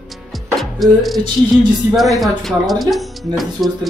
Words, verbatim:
እቺ ሂንጅ ሲበራ አይታችሁታል አይደል? እነዚህ ሶስት